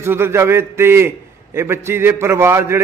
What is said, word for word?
ਸੁਧਰ ਜਾਵੇ ਤੇ ਇਹ ਬੱਚੀ ਦੇ ਪਰਿਵਾਰ ਜਿਹੜੇ